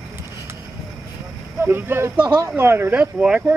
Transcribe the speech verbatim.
It's a hotliner, that's why.